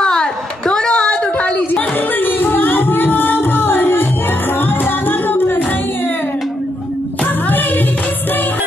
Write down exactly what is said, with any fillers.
दोनों हाथ उठा लीजिए।